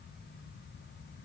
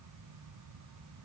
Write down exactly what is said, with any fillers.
(no speech)